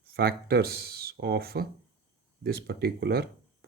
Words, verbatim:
factors of this particular